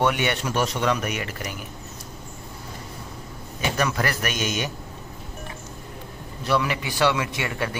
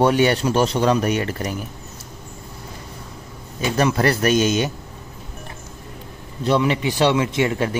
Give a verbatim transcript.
बोल लिया, इसमें दो सौ ग्राम दही ऐड करेंगे। एकदम फ्रेश दही है ये, जो हमने पिसा हुआ मिर्ची ऐड कर देंगे।